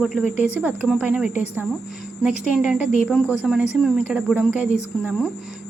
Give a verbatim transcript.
బొట్లు పెట్టేసి బతుకమ్మ పైన పెట్టేస్తాము. నెక్స్ట్ ఏంటంటే దీపం కోసం అనేసి మేము ఇక్కడ బుడంకాయ తీసుకున్నాము.